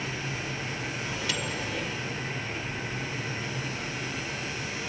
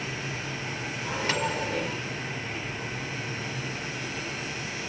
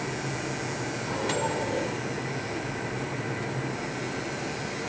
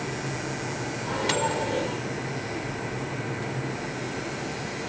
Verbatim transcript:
(no speech)